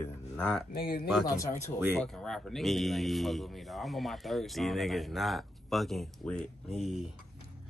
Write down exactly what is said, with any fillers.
Not nigga, nigga gonna turn into a fucking rapper. Niggas ain't fuck with me though. I'm on my third song. These niggas not fucking with me.